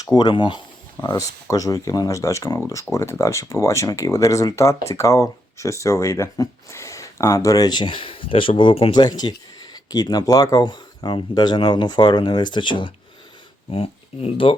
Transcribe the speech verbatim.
Шкуримо. Зараз покажу, якими наждачками буду шкурити далі. Побачимо, який буде результат. Цікаво, що з цього вийде. А, до речі, те, що було в комплекті, кіт наплакав. Там навіть на одну фару не вистачило. До